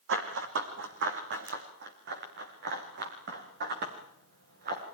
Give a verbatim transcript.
(no speech)